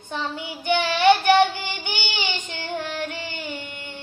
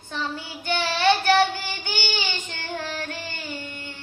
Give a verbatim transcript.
स्वामी जय जगदीश हरे।